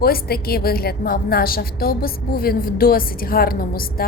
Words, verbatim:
Ось такий вигляд мав наш автобус, був він в досить гарному стані.